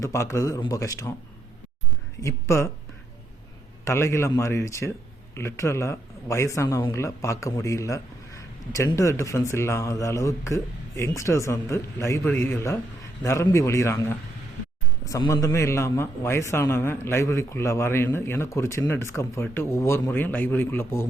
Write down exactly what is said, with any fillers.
வந்து பார்க்குறது ரொம்ப கஷ்டம். இப்போ தலைகீழாக மாறிடுச்சு. லிட்ரலாக வயசானவங்கள பார்க்க முடியல. ஜெண்டர் டிஃப்ரென்ஸ் இல்லாத அளவுக்கு யங்ஸ்டர்ஸ் வந்து லைப்ரரியில் நிரம்பி வழிகிறாங்க. சம்மந்தமே இல்லாமல் வயசானவன் லைப்ரரிக்குள்ளே வரேன்னு எனக்கு ஒரு சின்ன டிஸ்கம்ஃபர்ட்டு ஒவ்வொரு முறையும் லைப்ரரிக்குள்ளே போகும்.